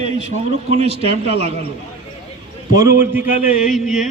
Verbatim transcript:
এই সংরক্ষণের স্ট্যাম্পটা লাগালো। পরবর্তীকালে এই নিয়ে